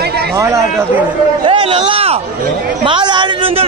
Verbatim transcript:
మాలాడుతుంది